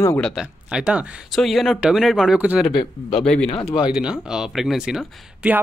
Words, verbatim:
ಆಗಿಬಿಡುತ್ತೆ ಆಯಿತಾ. ಸೊ ಈಗ ನಾವು ಟರ್ಮಿನೇಟ್ ಮಾಡಬೇಕು ಅಂತಂದರೆ ಬೇಬಿನ ಅಥವಾ ಇದನ್ನು ಪ್ರೆಗ್ನೆನ್ಸಿನ ವಿ ಹ್ಯಾವ್